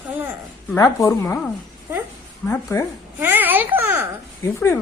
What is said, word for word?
Map வருமா? Map எப்படி